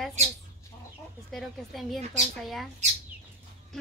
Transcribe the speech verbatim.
Gracias. Espero que estén bien todos allá.